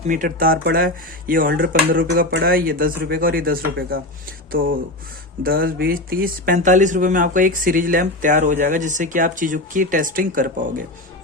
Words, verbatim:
Metre तार पड़ा है। ये होल्डर पंद्रह रुपए का पड़ा है, ये दस रुपए का और ये दस रुपए का। तो दस बीस तीस पैंतालीस रुपए में आपका एक सीरीज लैंप तैयार हो जाएगा, जिससे कि आप चीजों की टेस्टिंग कर पाओगे।